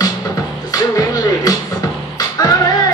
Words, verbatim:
The Syrian ladies.